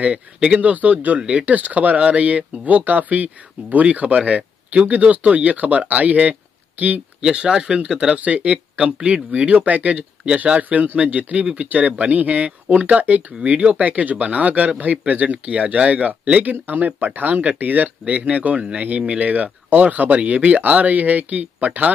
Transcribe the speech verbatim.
है। लेकिन दोस्तों जो लेटेस्ट खबर आ रही है वो काफी बुरी खबर है, क्योंकि दोस्तों ये खबर आई है कि यशराज फिल्म्स की तरफ से एक complete video package, Yashraj films में जितनी भी पिक्चरें बनी हैं उनका एक वीडियो पैकेज बनाकर भाई प्रेजेंट किया जाएगा। लेकिन हमें पठान का टीजर देखने को नहीं मिलेगा। और खबर ये भी आ रही है कि पठान